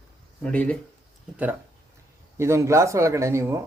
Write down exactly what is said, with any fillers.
ನೋಡಿ ಇಲ್ಲಿ ಈ ಥರ ಇದೊಂದು ಗ್ಲಾಸ್ ಒಳಗಡೆ ನೀವು